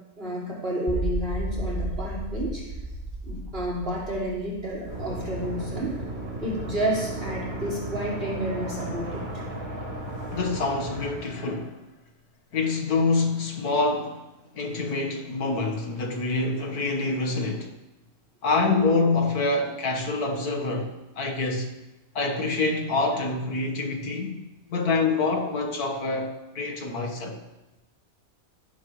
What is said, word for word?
a couple holding hands on the park bench, uh, bathed in little afternoon sun. It just had this quiet tenderness about it. That sounds beautiful. It's those small, intimate moments that really, really resonate. I'm more of a casual observer, I guess. I appreciate art and creativity, but I'm not much of a creator myself.